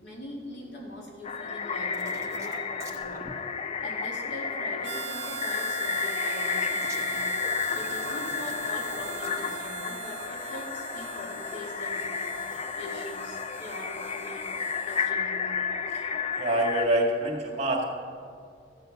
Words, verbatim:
Many leave the mosque feeling lighter and more hopeful. In this way, Friday becomes a quiet source of guidance instead of. It does not solve all problems instantly, but it helps people face them with patience, clarity, and trust in Allah. Yeah, you're right. When Jumat